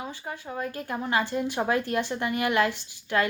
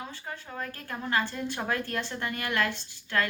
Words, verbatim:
নমস্কার সবাইকে, কেমন আছেন সবাই? তিয়াশা তানিয়া লাইফস্টাইল